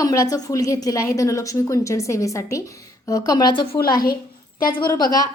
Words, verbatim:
कमळाचं फूल घेतलेलं आहे धनलक्ष्मी कुंचन सेवेसाठी, कमळाचं फूल आहे. त्याचबरोबर बघा